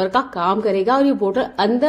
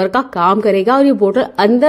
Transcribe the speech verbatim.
का काम करेगा और ये बोतल अंदर